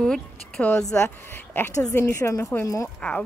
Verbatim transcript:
good because uh, একটা জিনিস আমি কইমু